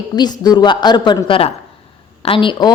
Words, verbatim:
एकवीस दुर्वा अर्पण करा आणि ओम